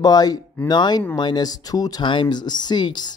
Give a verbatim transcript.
by nine minus two times six